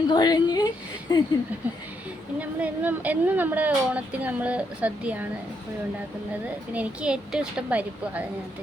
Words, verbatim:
കുഴഞ്ഞ് പിന്നെ നമ്മൾ എന്നും എന്നും നമ്മുടെ ഓണത്തിന് നമ്മൾ സദ്യയാണ് എപ്പോഴും ഉണ്ടാക്കുന്നത്. പിന്നെ എനിക്ക് ഏറ്റവും ഇഷ്ടം പരിപ്പ് അതിനകത്ത്